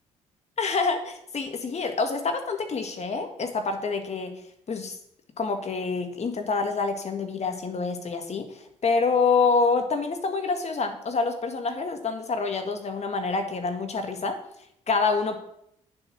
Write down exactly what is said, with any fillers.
Sí, sí, o sea, está bastante cliché esta parte de que, pues, como que intenta darles la lección de vida haciendo esto y así, pero también está muy graciosa. O sea, los personajes están desarrollados de una manera que dan mucha risa. Cada uno.